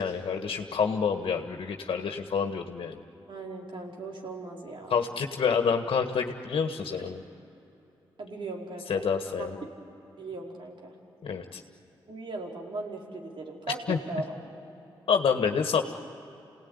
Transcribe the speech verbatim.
Yani kardeşim kan bağım ya yürü git kardeşim falan diyordum yani. Aynen kanka hoş olmaz ya. Kalk git be adam kalk da git biliyor musun sen onu? Ha, biliyorum kanka. Seda Sayan. Biliyorum kanka. Evet. Uyuyan adamdan nefret ederim. Kalk git be adam. Adam dedin sapık.